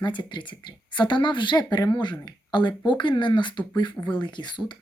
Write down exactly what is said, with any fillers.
п'ятнадцять тридцять три. Сатана вже переможений, але поки не наступив у великий суд,